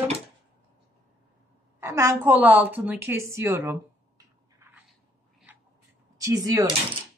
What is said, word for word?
Hemen kol altını kesiyorum. Çiziyorum.